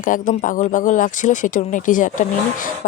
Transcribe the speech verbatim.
একদম পাগল পাগল লাগছিল, সেজন্য এই টি শার্টটা নিয়ে নিই।